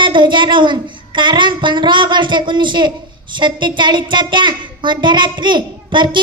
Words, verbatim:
ध्वजारोहण. कारण पंधरा ऑगस्ट एकोणीसशे सत्तेचाळीसच्या त्या मध्यरात्री परकी